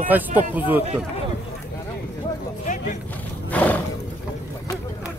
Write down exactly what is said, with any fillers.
Qaysi top buzib o'tdin?